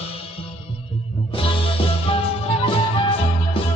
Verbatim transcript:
(no speech)